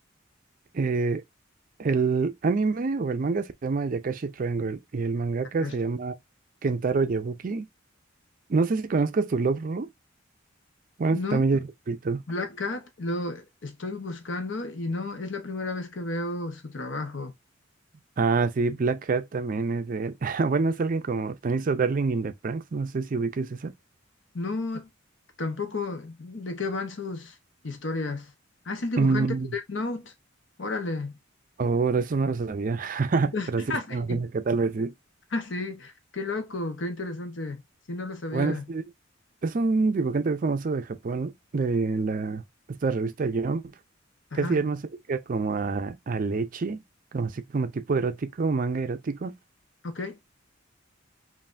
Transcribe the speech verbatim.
Eh, el anime o el manga se llama Yakashi Triangle y el mangaka se llama Kentaro Yabuki. No sé si conozcas tu Love Ru. Bueno, ese No, también es escrito. Black Cat lo estoy buscando y no es la primera vez que veo su trabajo. Ah, sí, Black Cat también es de él. Bueno, es alguien como también hizo Darling in the Franxx. No sé si ubiques esa. No, tampoco de qué van sus historias. Ah, es el dibujante de Mm, Death Note. Órale. oh, eso no lo sabía. Pero sí, me imagino que tal vez sí. Ah, sí, qué loco, qué interesante. Sí, no lo Bueno, sabía. sí. Es un dibujante muy famoso de Japón, de la, esta revista Jump. Casi Ajá, él no se dedica como a, a leche, como así como tipo erótico, manga erótico. ok.